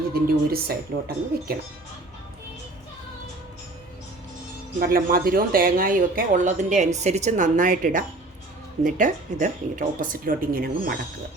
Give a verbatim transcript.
ഇതിൻ്റെ ഒരു സൈഡിലോട്ടങ്ങ് വെക്കണം. നല്ല മധുരവും തേങ്ങയും ഒക്കെ ഉള്ളതിൻ്റെ അനുസരിച്ച് നന്നായിട്ടിടാം. എന്നിട്ട് ഇത് ഓപ്പോസിറ്റിലോട്ട് ഇങ്ങനെ അങ്ങ് മടക്കുക.